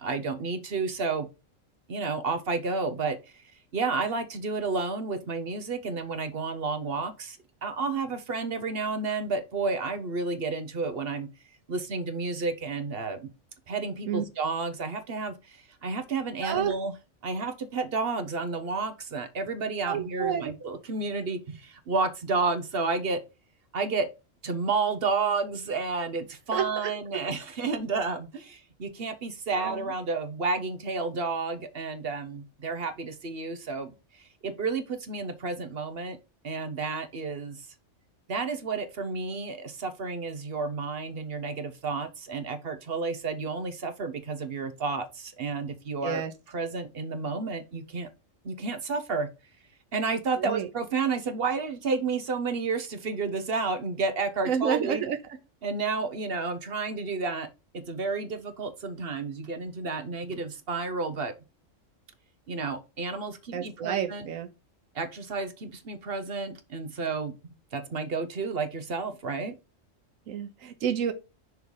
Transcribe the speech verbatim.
I don't need to, so, you know, off I go, but, yeah, I like to do it alone with my music, and then when I go on long walks, I I'll have a friend every now and then, but boy, I really get into it when I'm listening to music and, uh, petting people's Mm. dogs. I have to have I have to have an Ah. animal. I have to pet dogs on the walks, uh, everybody out Oh, here in my good. little community walks dogs, so I get I get to maul dogs, and it's fun, and, um, you can't be sad Oh. around a wagging tail dog, and, um, they're happy to see you, so it really puts me in the present moment, and that is that is what it for me, suffering is your mind and your negative thoughts, and Eckhart Tolle said, "You only suffer because of your thoughts, and if you are Yes. present in the moment, you can't you can't suffer." And I thought that was Right. profound. I said, "Why did it take me so many years to figure this out and get Eckhart Tolle?" And now, you know, I'm trying to do that. It's very difficult sometimes. You get into that negative spiral, but, you know, animals keep That's me life, present, yeah. exercise keeps me present, and so that's my go-to, like yourself, right? Yeah. Did you